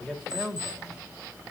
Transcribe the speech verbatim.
Get down.